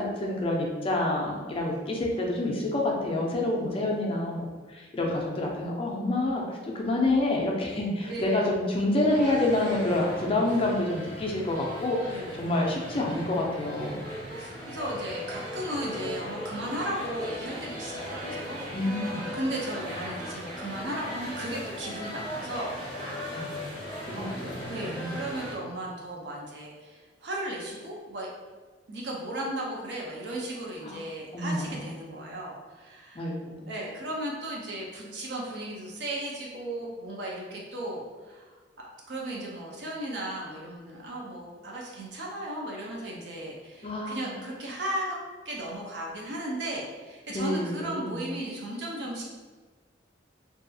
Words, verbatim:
같은 그런 입장이라고 느끼실 때도 좀 있을 것 같아요. 새로운 뭐 새언니나 뭐 이런 가족들 앞에서 "어 엄마 좀 그만해." 이렇게 내가 좀 중재를 해야 된다는 그런 부담감도 좀 느끼실 것 같고 네. 정말 쉽지 않을 것 같아요. 네. 그래서 이제 가끔은 이제 "엄마 그만하라."고 얘기할 때도 있어요. 계속. 음. 근데 저 만약에 제가 그만하라고 하면 그게 또 기분이 나빠서 네. 음. 그러면 또 엄마는 또 막 인제 화를 내시고 막 "네가 뭘 안다고 그래." 막 이런 식으로 인제 하시게 어머. 되는 거예요. 아이고. 예. 그러면 또 이제 부 집안 분위기도 쎄해지고 뭔가 이렇게 또 아 그러면 이제 뭐 새언니나 뭐 이러면은 "아 뭐 아가씨 괜찮아요." 막 이러면서 인제 그냥 아. 그렇게 하게 넘어가긴 하는데 예 저는 그런 네. 모임이 점점점 식